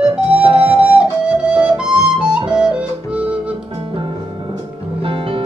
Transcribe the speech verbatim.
(no speech)